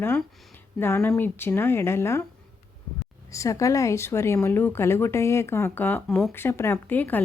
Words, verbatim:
దానమిచ్చిన ఎడల సకల ఐశ్వర్యములు కలుగుటయే కాక మోక్ష ప్రాప్తి కలుగు.